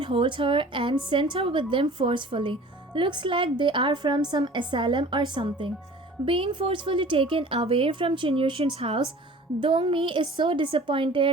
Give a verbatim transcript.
holds her and sends her with them forcefully. Looks like they are from some asylum or something. Being forcefully taken away from Chin Yuxian's house, Dongmi is so disappointed